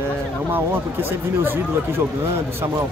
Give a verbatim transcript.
É uma honra porque sempre vi meus ídolos aqui jogando, Samuel